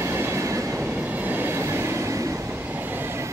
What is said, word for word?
(no speech)